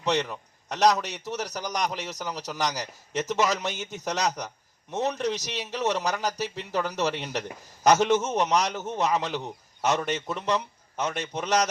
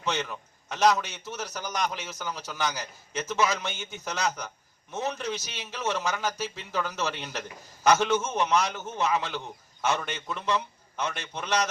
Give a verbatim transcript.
போயிடும். அல்லாஹ்வுடைய தூதர் ஸல்லல்லாஹு அலைஹி வஸல்லம் சொன்னாங்க, யத்புல் மய்யித்தி ஸலாஸா, மூன்று விஷயங்கள் ஒரு மரணத்தை பின்தொடர்ந்து வருகின்றது. அஹ்லுஹு வ மாலுஹு வ அமலுஹு, அவருடைய குடும்பம், அவருடைய பொருளாதார